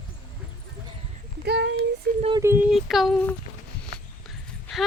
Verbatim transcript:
guys ನೋಡಿ cow